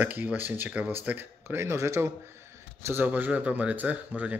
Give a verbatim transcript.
Takich właśnie ciekawostek. Kolejną rzeczą, co zauważyłem w Ameryce, może nie